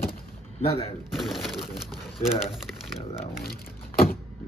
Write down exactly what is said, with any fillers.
Not that. Yeah, yeah, that one.